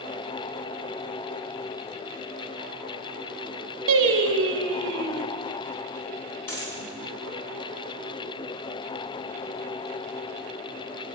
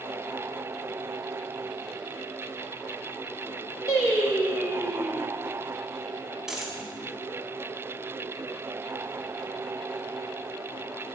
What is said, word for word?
(no speech)